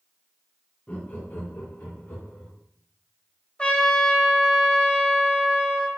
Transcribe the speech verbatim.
(no speech)